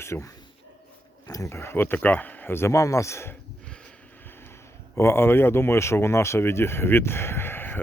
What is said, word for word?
Все. Ось така зима в нас. Але я думаю, що вона ще від, від